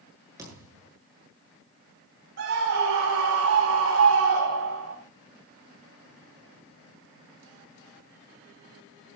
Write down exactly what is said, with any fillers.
(no speech)